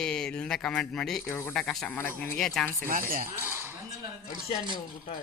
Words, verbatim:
ಇಲ್ಲಿಂದ ಕಮೆಂಟ್ ಮಾಡಿ. ಇವ್ರು ಊಟ ಕಷ್ಟ ಮಾಡಕ್ಕೆ ನಿಮಗೆ ಚಾನ್ಸ್ ಇರುತ್ತೆ.